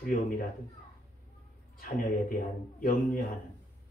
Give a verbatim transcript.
두려움이라든가 자녀에 대한 염려하는